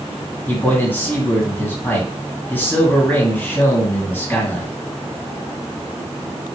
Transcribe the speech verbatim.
He pointed seaward with his pipe. His silver ring shone in the skylight.